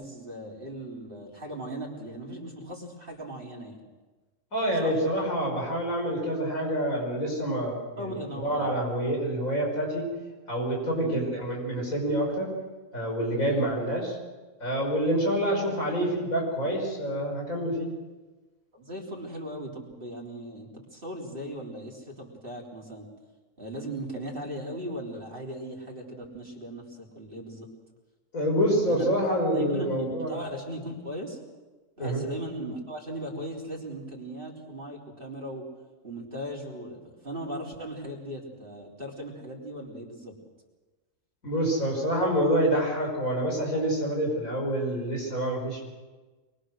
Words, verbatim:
عايز ايه ال- حاجه معينه، يعني مفيش، مش متخصص في حاجه معينه يعني. اه يعني بصراحة بحاول أعمل كذا حاجة. أنا لسه ما يعني حاول انا بدور على هوية الهواية بتاعتي، أو التوبيك اللي من- مناسبني أكتر، آه، واللي جايب مع الناس، آه، واللي إن شاء الله أشوف عليه فيدباك كويس، آه، هكمل فيه. زي الفل، حلو قوي. طب يعني انت بتصور ازاي، ولا ايه السيت اب بتاعك مثلا؟ آه، لازم امكانيات عاليه قوي، ولا عادي اي حاجه كده تمشي بيها نفسك، ولا ايه بالظبط؟ آه، بص انا بصراحة بحس دايما ان المحتوى الموضوع. علشان يكون كويس، بحس مهم. دايما ان المحتوى عشان يبقى كويس لازم امكانيات ومايك وكاميرا و... ومونتاج و... فانا ما بعرفش اعمل الحاجات ديت. انت بتعرف تعمل الحاجات دي ولا ايه بالظبط؟ بص هو بصراحة الموضوع يضحك، وأنا بس عشان لسه بادئ في الأول، لسه بقى مفيش